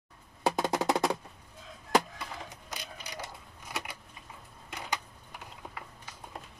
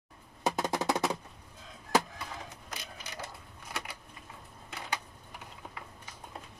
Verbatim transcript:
(no speech)